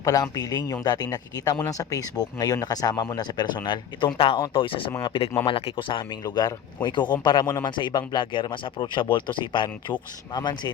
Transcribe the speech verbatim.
pala ang feeling, yung dating nakikita mo lang sa Facebook, ngayon nakasama mo na sa personal. Itong taong to, isa sa mga pinagmamalaki ko sa aming lugar. Kung ikukumpara mo naman sa ibang vlogger, mas approachable to si Paring Chooks. Mamansin